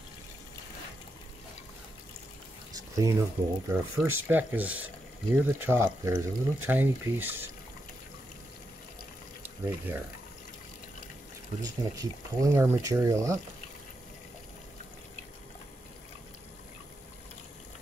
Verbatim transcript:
It's clean of gold. Our first speck is near the top. There's a little tiny piece right there. We're just going to keep pulling our material up.